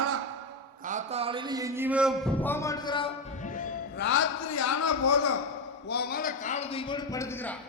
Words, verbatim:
காத்தாலையில எங்கேயுமே போக மாட்டேங்கிறான். ராத்திரி ஆனா போதும் உன் மேல காலை தூக்கி போட்டு படுத்துக்கிறான்.